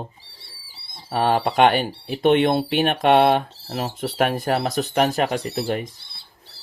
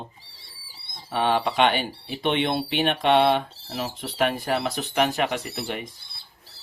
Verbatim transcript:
uh, pakain. Ito yung pinaka ano, sustansya, masustansya kasi ito guys.